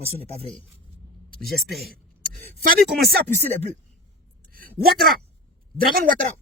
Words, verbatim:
Ce n'est pas vrai. J'espère. Famille commençait à pousser les bleus. Ouattara, Draman Ouattara,